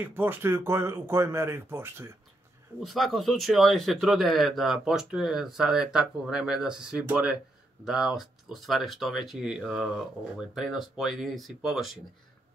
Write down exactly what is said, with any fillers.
ih poštuju, u kojoj meri ih poštuju? U svakom slučaju oni se trude da poštuju, sada je takvo vreme da se svi bore da ostvare što veći uh, ovaj, prenos po jedinici površine.